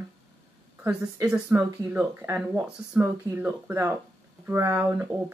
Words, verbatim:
because this is a smoky look, and what's a smoky look without brown or